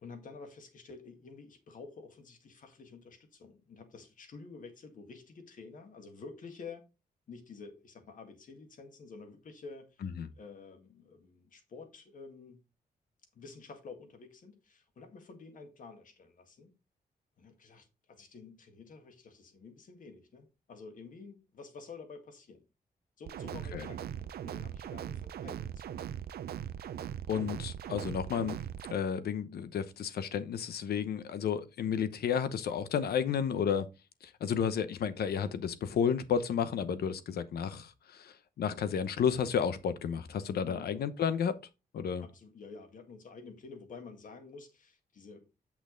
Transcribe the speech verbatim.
und habe dann aber festgestellt, ey, irgendwie, ich brauche offensichtlich fachliche Unterstützung und habe das Studio gewechselt, wo richtige Trainer, also wirkliche, nicht diese, ich sag mal, A B C-Lizenzen, sondern wirkliche Mhm. ähm, ähm, Sportwissenschaftler auch unterwegs sind und habe mir von denen einen Plan erstellen lassen und habe gedacht, als ich den trainiert habe, habe ich gedacht, das ist irgendwie ein bisschen wenig. Ne? Also irgendwie, was, was soll dabei passieren? So, so war mir klar. Und dann habe ich mir angefangen, Und also nochmal äh, wegen der, des Verständnisses wegen, also im Militär hattest du auch deinen eigenen oder, also du hast ja, ich meine, klar, ihr hattet das befohlen, Sport zu machen, aber du hast gesagt, nach, nach Kasernenschluss hast du ja auch Sport gemacht. Hast du da deinen eigenen Plan gehabt? Oder? absolut, ja, ja, wir hatten unsere eigenen Pläne, wobei man sagen muss, diese